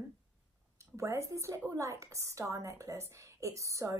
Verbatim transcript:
wears this little like star necklace. It's so